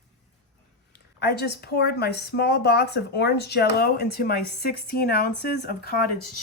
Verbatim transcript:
I just poured my small box of orange Jell-O into my sixteen ounces of cottage cheese.